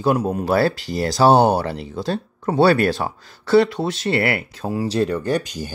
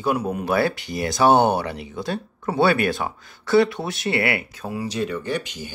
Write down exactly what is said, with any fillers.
이거는 뭔가에 비해서 라는 얘기거든. 그럼 뭐에 비해서? 그 도시의 경제력에 비해